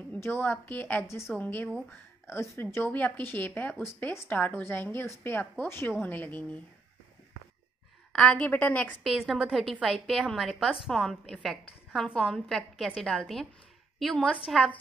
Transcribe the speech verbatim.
जो आपके एजेस होंगे वो उस जो भी आपकी शेप है उस पर स्टार्ट हो जाएंगे, उस पर आपको शो होने लगेंगे। आगे बेटा next page number thirty five पे हमारे पास फॉर्म इफेक्ट। हम फॉर्म इफेक्ट कैसे डालते हैं। You must have